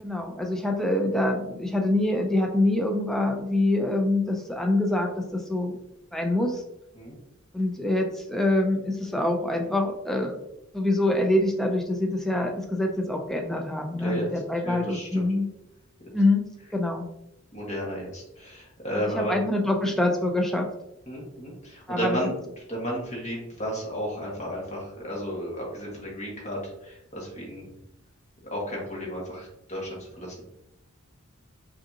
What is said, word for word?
Genau. Also, ich hatte da ich hatte nie die hatten nie irgendwa wie, ähm, das angesagt, dass das so sein muss. Und jetzt, ähm, ist es auch einfach, äh, sowieso erledigt dadurch, dass sie das ja das Gesetz jetzt auch geändert haben, Ja, ne, mit der jetzt. Ja, das Beibehaltung stimmt. mhm. Jetzt Mhm, genau. moderner jetzt. Also, ich habe Ähm einfach 'ne Doppelstaatsbürgerschaft. Mhm, mhm. Und dein Mann dein Mann, für den war's auch einfach einfach also, abgesehen von der Green Card, war's für ihn auch kein Problem, einfach Deutschland zu verlassen?